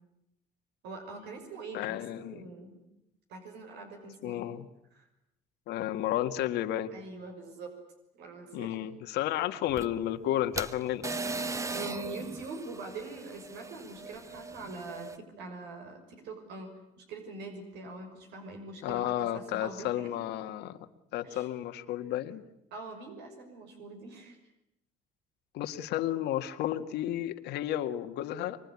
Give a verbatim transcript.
هو هو كان اسمه ايه؟ كان آه، اسمه بتاع كازينو الالعاب ده، كان اسمه ايه؟ اسمه آه، مروان سري باين. ايوه بالظبط، مروان سري. مم. بس أنا عارفه من من الكورة، أنت عارفه منين أصلا؟ من يوتيوب. وبعدين سمعت عن المشكله بتاعته على تيك على تيك توك. اه، مشكله النادي بتاعه، انا كنتش فاهمه ايه المشكله، آه حاسسها بتاعت صحاب. سلمى، بتاعت سلمى مشهور باين. اه، مين بقى سلمى مشهور دي؟ بصي، سلمى مشهور دي هي وجوزها